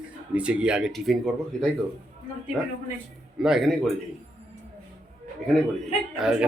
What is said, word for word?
নিচে গিয়ে আগে টিফিন করবো, সেটাই তো? না এখানেই করে যাই, এখানেই করে যাই।